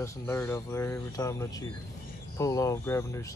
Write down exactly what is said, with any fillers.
That's some dirt over there every time that you pull off, grab a new